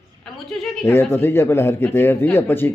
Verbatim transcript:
આમ ઊંચું જો કે એ તો થઈ જાય, પેલા હરખી તૈયાર થઈ જાય પછી